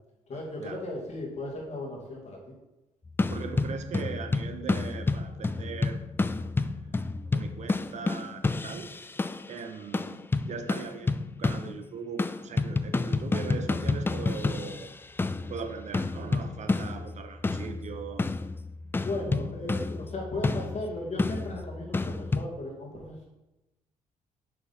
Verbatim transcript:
Entonces, yo claro. creo que sí, puede ser una buena opción para ti. Porque tú crees que a nivel de para aprender mi cuenta y tal, eh, ya estaría bien un canal de YouTube, un site de YouTube, de redes sociales, puedo, puedo aprender, ¿no? No hace falta apuntarme a un sitio. Bueno, eh, o sea, puedes hacerlo. Yo siempre recomiendo un profesor, porque con un profesor